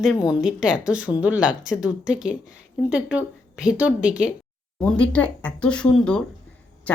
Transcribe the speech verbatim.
আমাদের মন্দিরটা এত সুন্দর লাগছে দূর থেকে, কিন্তু একটু ভেতর দিকে মন্দিরটা এত সুন্দর